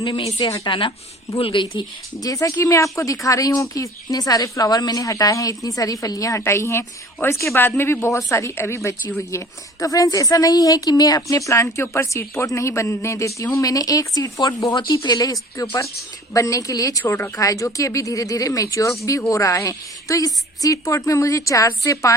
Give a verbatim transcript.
मैं इसे हटाना भूल गई थी। जैसा कि मैं आपको दिखा रही हूँ कि इतने सारे फ्लावर मैंने हटाए हैं, इतनी सारी फलियां हटाई हैं और इसके बाद में भी बहुत सारी अभी बची हुई है। तो फ्रेंड्स ऐसा नहीं है कि मैं अपने प्लांट के ऊपर सीड पॉट नहीं बनने देती हूँ। मैंने एक सीड पॉट बहुत ही पहले इसके ऊपर बनने के लिए छोड़ रखा है, जो कि अभी धीरे धीरे मैच्योर भी हो रहा है। तो इस सीड पॉट में मुझे चार से पांच